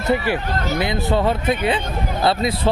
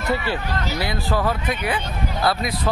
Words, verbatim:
থেকে মেন শহর থেকে আপনি